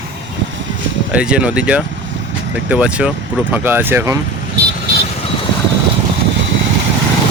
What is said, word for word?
এই যে নদীটা দেখতে পাচ্ছ পুরো ফাঁকা আছে এখন।